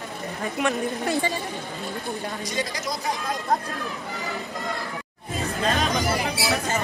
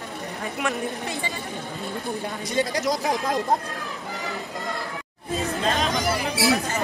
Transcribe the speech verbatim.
एक मंदिर है जॉब का होता है